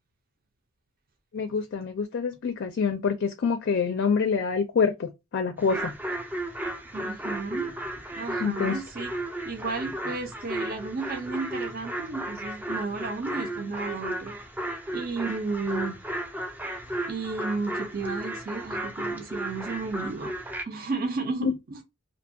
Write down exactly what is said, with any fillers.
Me gusta, me gusta esa explicación porque es como que el nombre le da el cuerpo a la cosa. Ujú. No, pues Entonces, sí, igual pues que las dos me parecen interesantes, entonces muevo la uno y después muevo la otra. Y, mm, y mm, ¿qué te iba a decir? Algo te iba a decir, a mí se me olvidó.